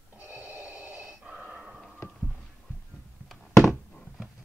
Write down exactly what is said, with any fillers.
(no speech)